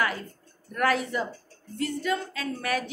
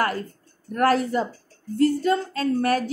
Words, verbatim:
life, rise up. Wisdom and magic